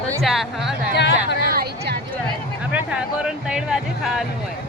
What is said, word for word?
ચા હા ચા આપણે ઠાકોર ત્રણ વાગે ખાવાનું હોય.